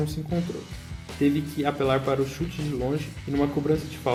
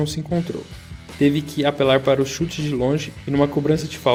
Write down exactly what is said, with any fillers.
não se encontrou. Teve que apelar para o chute de longe e numa cobrança de falta